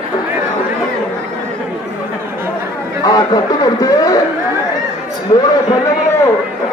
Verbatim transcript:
ఆ కట్టు కొడితే మూడో పల్లెలో